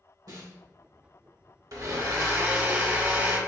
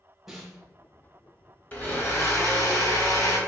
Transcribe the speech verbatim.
(no speech)